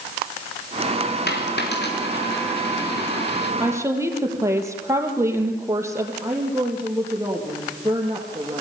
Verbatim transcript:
I shall leave the place probably in the course of I am going to look it over and burn up the